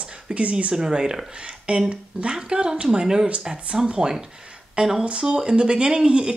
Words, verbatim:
because he's a narrator. And that got onto my nerves at some point. And also in the beginning, he